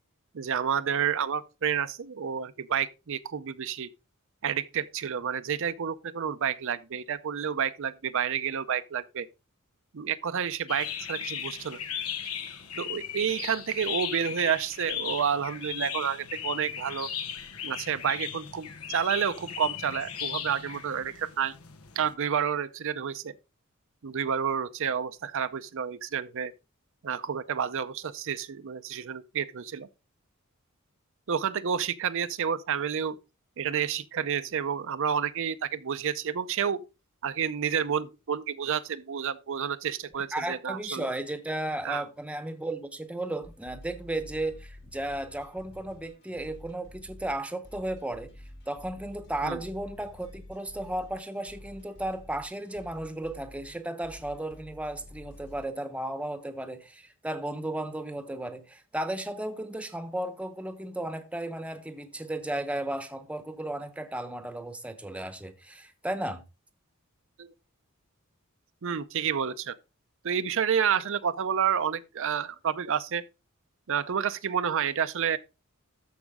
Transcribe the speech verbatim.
যে আমাদের আমার ফ্রেন্ড আছে ও আর কি বাইক নিয়ে খুবই বেশি অ্যাডিক্টেড ছিল, মানে যেটাই করুক না কেন ওর বাইক লাগবে, এটা করলেও বাইক লাগবে, বাইরে গেলেও বাইক লাগবে। উম, এক কথায় সে বাইক ছাড়া কিছু বুঝতো না। তো ওই- এইখান থেকে ও বের হয়ে আসছে, ও আলহামদুলিল্লাহ এখন আগে থেকে অনেক ভালো আছে। বাইক এখন খুব চালালেও খুব কম চালায়, ওভাবে আগের মতো অ্যাডিক্টেড নাই। কারণ দুইবার ওর অ্যাক্সিডেন্ট হয়েছে, দুইবার ওর হচ্ছে অবস্থা খারাপ হয়েছিল অ্যাক্সিডেন্ট হয়ে। আহ, খুব একটা বাজে অবস্থা সিচু- মানে সিচুয়েশন ক্রিয়েট হয়েছিল। তো ওখান থেকে ও শিক্ষা নিয়েছে, ওর ফ্যামিলিও এটা নিয়ে শিক্ষা নিয়েছে, এবং আমরা অনেকেই তাকে বুঝিয়েছি, এবং সেও আর কি নিজের মন মনকে বোঝাচ্ছে, বোঝা- বোঝানোর চেষ্টা করেছে আর যে একটা না আসলে। বিষয় যেটা আহ, হ্যাঁ, মানে আমি বলবো সেটা হলো, আহ, দেখবে যে যা যখন কোনো ব্যক্তি এ কোনো কিছুতে আসক্ত হয়ে পড়ে, তখন কিন্তু তার হুম, জীবনটা ক্ষতিগ্রস্ত হওয়ার পাশাপাশি কিন্তু তার পাশের যে মানুষগুলো থাকে, সেটা তার সহধর্মিণী বা স্ত্রী হতে পারে, তার মা বাবা হতে পারে, তার বন্ধু বান্ধবী হতে পারে, তাদের সাথেও কিন্তু সম্পর্কগুলো কিন্তু অনেকটাই মানে আর কি বিচ্ছেদের জায়গায়, বা সম্পর্কগুলো অনেকটা টালমাটাল অবস্থায় চলে আসে, তাই না? হুম, ঠিকই বলেছেন। তো এই বিষয় নিয়ে আসলে কথা বলার অনেক টপিক আছে। আহ, তোমার কাছে কি মনে হয় এটা আসলে